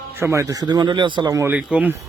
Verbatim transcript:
সম্মানিত সুধী মণ্ডলী, আসসালামু আলাইকুম।